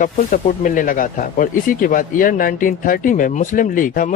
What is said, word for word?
का full support मिलने लगा था और इसी के बाद ईयर नाइनटीन थर्टी में मुस्लिम लीग